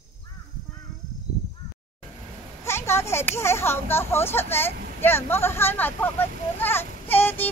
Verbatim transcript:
聽講茄子喺韓國好出名，有人幫佢開埋博物館啦。